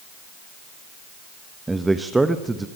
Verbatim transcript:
As they started to